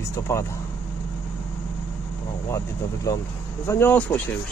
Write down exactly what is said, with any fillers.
listopada. O, ładnie to wygląda. Zaniosło się już.